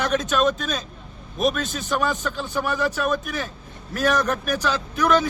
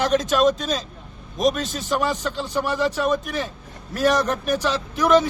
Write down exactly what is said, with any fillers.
आघाडीच्या वतीने ओबीसी समाज सकल समाजाच्या वतीने मी या घटनेचा तीव्र